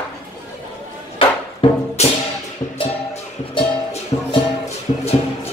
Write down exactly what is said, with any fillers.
(no speech)